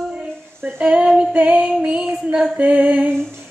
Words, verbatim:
But everything means nothing